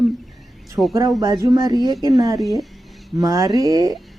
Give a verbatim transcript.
છોકરાઓ બાજુમાં રહીએ કે ના રહીએ, મારે